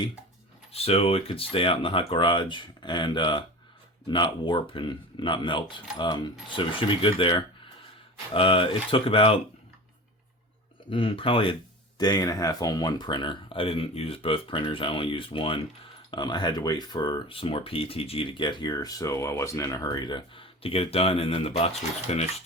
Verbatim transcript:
so it could stay out in the hot garage and uh, not warp and not melt. Um, so we should be good there. Uh, it took about mm, probably a day and a half on one printer. I didn't use both printers. I only used one. Um, I had to wait for some more P E T G to get here, so I wasn't in a hurry to, to get it done. And then the box was finished